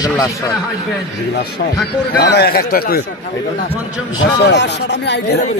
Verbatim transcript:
এক একটা